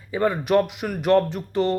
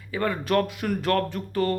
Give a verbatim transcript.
এবার জব জবযুক্ত